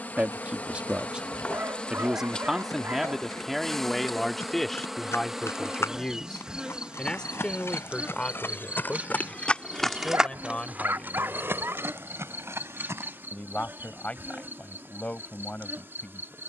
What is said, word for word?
had to keep this closed. But he was in the constant habit of carrying away large fish to hide for future use. And as he generally forgot where he had put them, he still went on hiding away. And he lost her eyesight when it glowed from one of these piggy fish.